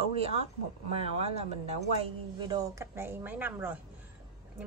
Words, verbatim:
Riot một màu á, là mình đã quay video cách đây mấy năm rồi.